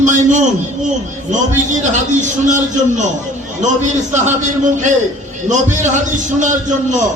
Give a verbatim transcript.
মাইমুন নবীজির হাদিস শোনার জন্য, নবীর সাহাবীর মুখে নবীর হাদিস শোনার জন্য